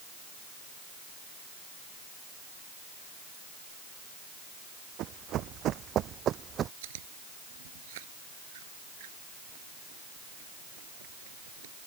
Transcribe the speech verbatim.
(no speech)